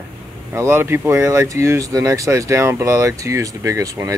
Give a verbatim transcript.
Now, a lot of people like to use the next size down, but I like to use the biggest one. I